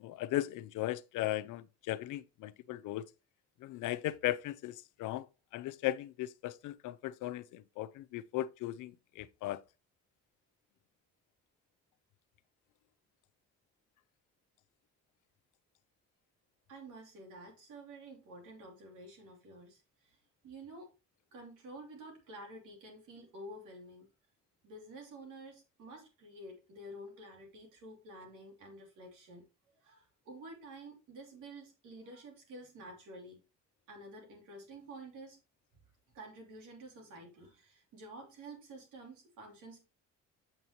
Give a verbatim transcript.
or others enjoys uh, you know juggling multiple roles. You know, neither preference is wrong. Understanding this personal comfort zone is important before choosing a path. I must say that's a very important observation of yours. You know, control without clarity can feel overwhelming. Business owners must create their own clarity through planning and reflection. Over time, this builds leadership skills naturally. Another interesting point is contribution to society. Jobs help systems functions